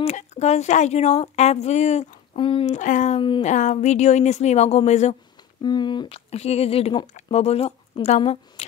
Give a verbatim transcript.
because as you know, every um, um, uh, video in Selena Gomez, um, she is leading Bobolo Gamma.